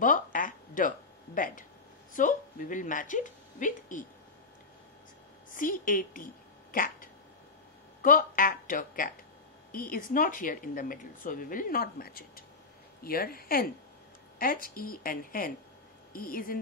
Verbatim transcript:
B-A-D, bed. So we will match it with E. C-A-T, cat. C-A-T, cat. E is not here in the middle, so we will not match it. Here hen. H E N, hen. E is in